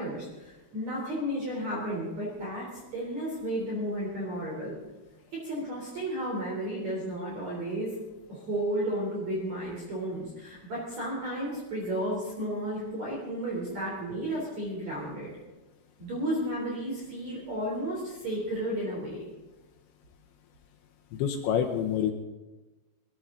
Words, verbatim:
Nothing major happened, but that stillness made the moment memorable. It's interesting how memory does not always hold on to big milestones, but sometimes preserves small, quiet moments that made us feel grounded. Those memories feel almost sacred in a way. Those quiet memories